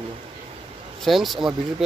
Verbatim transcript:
friends আমার video